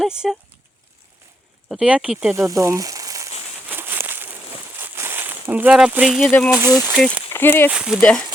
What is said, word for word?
От як іти додому? Зараз приїдемо, близький крест буде.